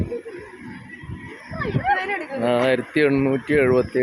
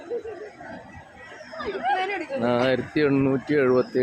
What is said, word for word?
ആയിരത്തി എണ്ണൂറ്റി എഴുപത്തി